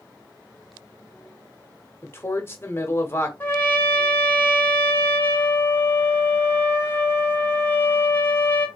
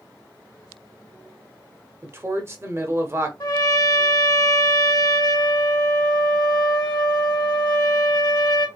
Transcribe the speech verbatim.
towards the middle of October.